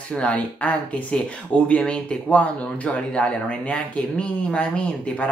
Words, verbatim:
anche se ovviamente quando non gioca l'Italia non è neanche minimamente paragonabile